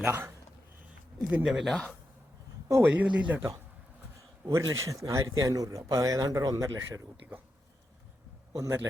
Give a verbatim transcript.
അല്ല ഇതിൻ്റെ വില ഓ വലിയ വിലയില്ല കേട്ടോ. ഒരു ലക്ഷത്തി ആയിരത്തി അഞ്ഞൂറ് രൂപ. അപ്പോൾ ഏതാണ്ട് ഒരു ഒന്നര ലക്ഷം രൂപ കൂട്ടിക്കോ. ഒന്നര ലക്ഷം